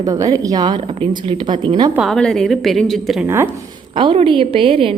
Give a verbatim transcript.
யார் அப்படின்னு சொல்லிட்டு பார்த்தீங்கன்னா பாவலரேறு பெருஞ்சித்திரனார். அவருடைய பெயர் என்ன